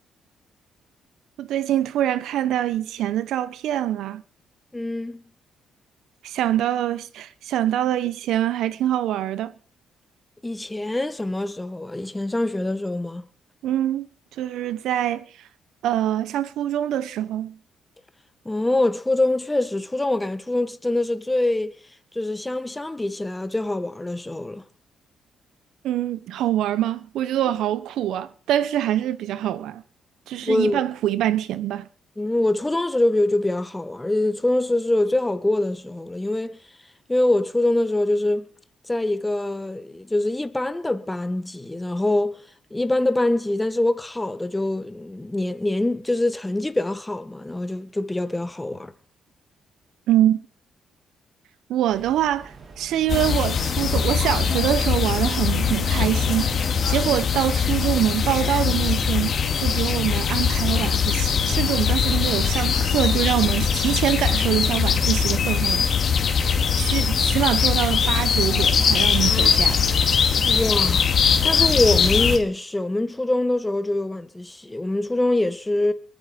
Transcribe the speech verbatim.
我最近突然看到以前的照片了，嗯，想到了想到了以前还挺好玩儿的。以前什么时候啊？以前上学的时候吗？嗯，就是在呃上初中的时候。哦，初中确实，初中我感觉初中真的是最，就是相相比起来啊最好玩儿的时候了。嗯，好玩儿吗？我觉得我好苦啊，但是还是比较好玩，就是一我，半苦一半甜吧。嗯，我初中的时候就比就比较好玩儿，而且初中时是我最好过的时候了，因为，因为我初中的时候就是在一个就是一般的班级，然后一般的班级，但是我考的就年年就是成绩比较好嘛，然后就就比较比较好玩儿。嗯。我的话是因为我初中，我小学的时候玩的很很开心，结果到初中我们报到的那天就给我们安排了晚自习，甚至我们当时都没有上课，就让我们提前感受一下晚自习的氛围，起起码做到了八九点才让我们回家。哇，但是我们也是，我们初中的时候就有晚自习，我们初中也是，